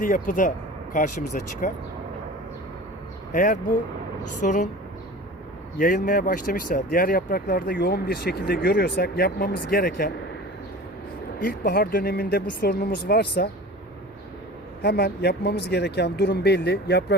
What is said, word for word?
yapıda karşımıza çıkar. Eğer bu sorun yayılmaya başlamışsa, diğer yapraklarda yoğun bir şekilde görüyorsak yapmamız gereken, ilkbahar döneminde bu sorunumuz varsa hemen yapmamız gereken durum belli. Yaprak